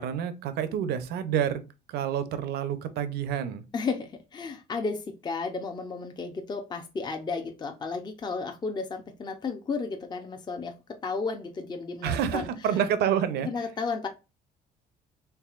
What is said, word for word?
Karena Kakak itu udah sadar kalau terlalu ketagihan. Ada sih, Kak, ada momen-momen kayak gitu pasti ada gitu, apalagi kalau aku udah sampai kena tegur gitu kan sama suami aku, ketahuan gitu diam-diam nelpon, Pernah ketahuan ya? kena ketahuan, Pak.